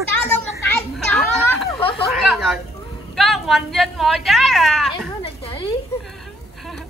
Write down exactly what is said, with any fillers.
Cho luôn một tay. Trời ơi. Có mình Vinh ngồi trái à. Em nói nè chị.